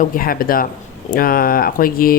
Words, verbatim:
ꯇꯧꯒꯦ ꯍꯥꯏꯕꯗ ꯑꯩꯈꯣꯏꯒꯤ